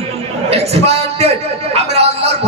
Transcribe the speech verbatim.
expanded. আমরা আল্লাহর